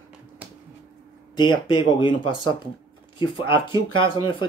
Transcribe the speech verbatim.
ter apego a alguém no passado, que aqui o casamento foi